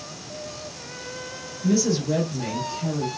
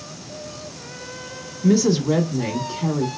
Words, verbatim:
Missus Redwing carried